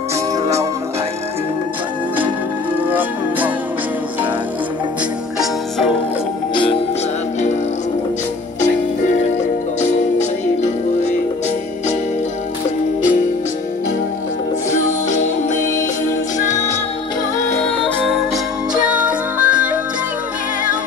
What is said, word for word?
lòng anh vẫn ước mong rằng dẫu ngược rất anh nguyện có thấy đuổi dù mình gian khó trong mái tranh nghèo